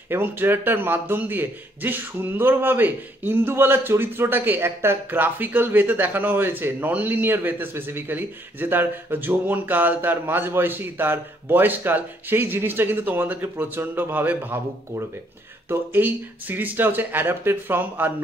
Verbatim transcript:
এবং ট্রেলারটার মাধ্যম দিয়ে যে সুন্দরভাবে ইন্দুবালার চরিত্রটাকে একটা গ্রাফিক্যাল ওয়েতে দেখানো হয়েছে, নন লিনিয়ার ওয়েতে স্পেসিফিক্যালি, যে তার যৌবনকাল, তার মাঝবয়সী, তার বয়সকাল, সেই জিনিসটা কিন্তু তোমাদেরকে প্রচণ্ডভাবে ভাবুক করবে। তো এই সিরিজটা হচ্ছে অ্যাডাপ্টেড ফ্রম আর